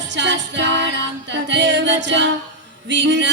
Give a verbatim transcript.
शास्त्राणां तथैव च विघ्न